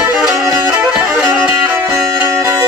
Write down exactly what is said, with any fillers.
(no speech)